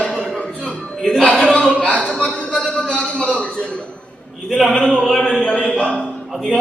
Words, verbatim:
ഇതിൽ അങ്ങനെ രാഷ്ട്രപാർട്ടി മറോ വിഷയമില്ല. ഇതിൽ അങ്ങനെ ഉള്ളതായിട്ട് എനിക്കറിയില്ല. അധികാര